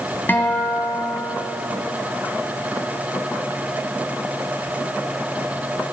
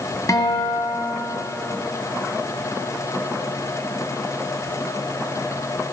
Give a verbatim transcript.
(no speech)